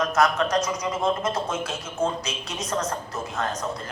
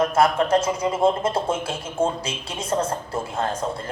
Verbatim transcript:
काम करता है छोटी छोटी कोर्ट में, तो कोई कहीं के कोर्ट देख के भी समझ सकते हो कि हाँ ऐसा होता है।